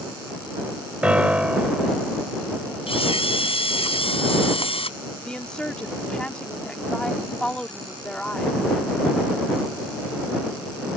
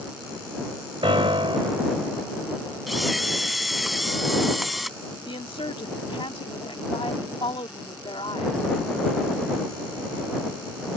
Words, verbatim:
The insurgents, panting with anxiety, followed him with their eyes.